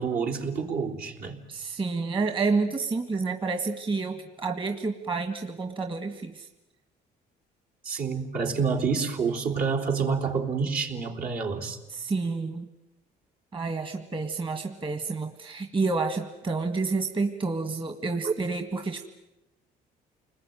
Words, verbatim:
escrito Gold, né? Sim, é, é muito simples, né? Parece que eu abri aqui o Paint do computador e fiz. Sim, parece que não havia esforço para fazer uma capa bonitinha para elas. Sim. Ai, acho péssimo, acho péssimo. E eu acho tão desrespeitoso. Eu esperei, porque, tipo,